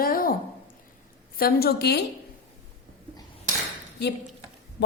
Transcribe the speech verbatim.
समझो कि ये